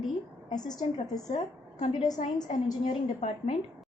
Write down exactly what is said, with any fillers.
Assistant Professor, Computer Science and Engineering Department.